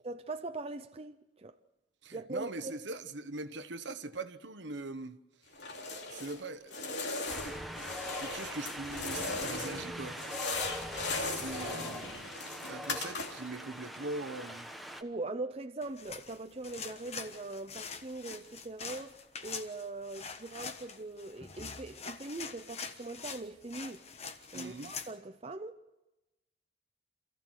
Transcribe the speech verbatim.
Ça te passe pas par l'esprit, tu vois. Il y a plein Non, de mais c'est choses. ça, c'est même pire que ça, c'est pas du tout une. euh, C'est même pas quelque chose que je peux envisager, quoi. C'est un concept qui m'est complètement. euh, Ou un autre exemple, ta voiture elle est garée dans un parking souterrain et euh, tu rentres de. et- et Il fait, il fait nuit, c'est pas forcément tard, mais il fait nuit. On est mhm. trois, cinq femmes.